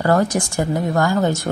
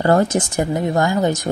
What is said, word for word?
റോച്ചെസ്റ്ററിനെ വിവാഹം കഴിച്ചു.